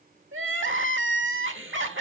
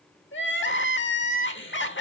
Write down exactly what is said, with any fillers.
(no speech)